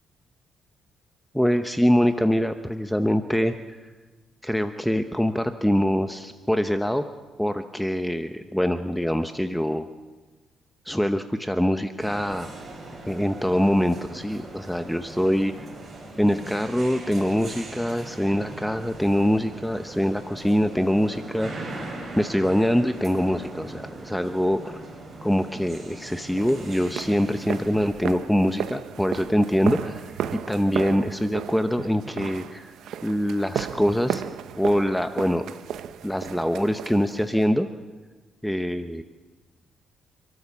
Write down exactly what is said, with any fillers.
Pues sí, Mónica, mira, precisamente creo que compartimos por ese lado, porque, bueno, digamos que yo suelo escuchar música en, en todo momento, sí, o sea, yo estoy en el carro, tengo música, estoy en la casa, tengo música, estoy en la cocina, tengo música, me estoy bañando y tengo música, o sea, es algo como que excesivo, yo siempre, siempre me mantengo con música, por eso te entiendo, y también estoy de acuerdo en que las cosas o la, bueno, las labores que uno esté haciendo, eh,